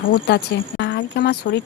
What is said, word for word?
ভূত আছে। না আজকে আমার শরীর